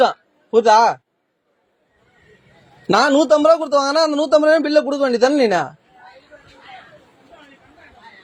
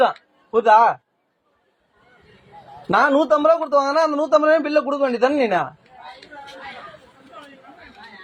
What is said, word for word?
புரியுதா? நான் நூத்தம்பது ரூபா கொடுத்து வாங்கினா அந்த நூத்தம்பது ரூபாய் பில்ல கொடுக்க வேண்டியதானே நீனா?